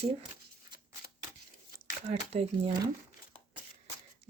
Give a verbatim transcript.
Карта дня